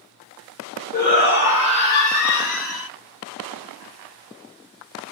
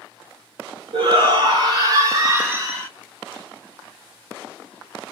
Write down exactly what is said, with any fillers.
(no speech)